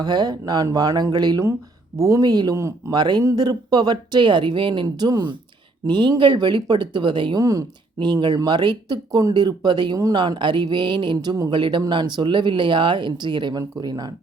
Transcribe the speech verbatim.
ஆக நான் வானங்களிலும் பூமியிலும் மறைந்திருப்பவற்றை அறிவேன் என்றும் நீங்கள் வெளிப்படுத்துவதையும் நீங்கள் மறைத்து கொண்டிருப்பதையும் நான் அறிவேன் என்றும் உங்களிடம் நான் சொல்லவில்லையா என்று இறைவன் கூறினான்.